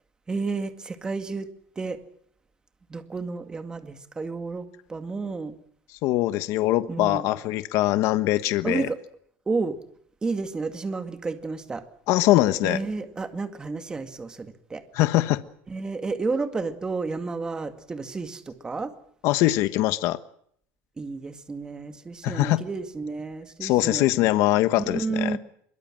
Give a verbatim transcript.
えー、世界中ってどこの山ですか？ヨーロッパも、そうですね。ヨーロッパ、うん、アフリカ、南米、中アフリカ、米。おお、いいですね。私もアフリカ行ってました。あ、そうなんですね。えー、あ、なんか話し合いそう、それって。えーえ、ヨーロッパだと山は、例えばスイスとか？あ、スイス行きました。いいですね。スイスの山綺麗ですね。スイそうですね。スイスのスの山良かったですうん、ね。